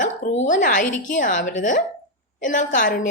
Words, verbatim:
cruel ആയിരിക്കുകയാവരുത്, എന്നാൽ കാരുണ്യം